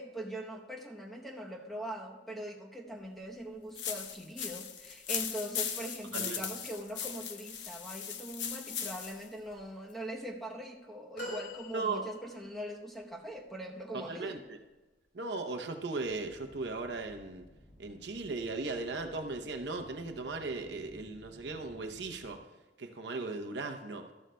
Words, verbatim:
pues yo no, personalmente no lo he probado, pero digo que también debe ser un gusto adquirido. Entonces, por ejemplo, digamos que uno como turista va y se toma un mate y probablemente no, no le sepa rico, igual como muchas No, personas no les gusta el café, por ejemplo, como a mí. totalmente. No, o yo estuve, yo estuve ahora en, en Chile y había de la nada todos me decían, no, tenés que tomar el, el- el no sé qué con huesillo, que es como algo de durazno.